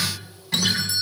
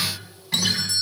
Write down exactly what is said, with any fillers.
(no speech)